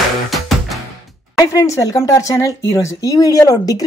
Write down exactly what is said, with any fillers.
Hi friends, welcome to our channel. ఈ రోజు ఈ వీడియోలో డిగ్రీ